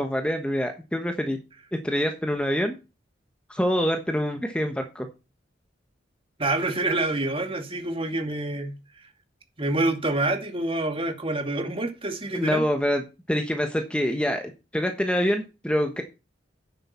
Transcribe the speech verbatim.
Mariano, mira, ¿qué preferís? ¿Estrellarte en un avión o ahogarte en un viaje en barco? Nada, prefiero el avión, así como que me, me muero automático, ahogado es como la peor muerte, así No, literal. po, pero tenés que pensar que ya, chocaste en el avión, pero ca-